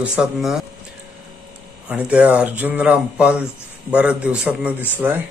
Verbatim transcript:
दिवसातनं आणि त्या अर्जुन रामपाल बऱ्याच दिवसातनं दिसलाय.